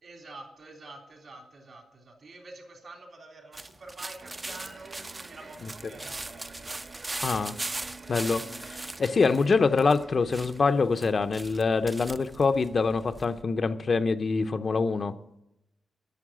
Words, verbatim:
Esatto, esatto, esatto, esatto, esatto. Io invece quest'anno vado ad avere la Superbike a Milano e la moto Ok. Mugello. Ah, bello. Eh sì, al Mugello tra l'altro, se non sbaglio, cos'era? Nel- nell'anno del Covid avevano fatto anche un Gran Premio di Formula uno.